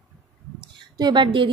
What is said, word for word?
তো এবার দিয়ে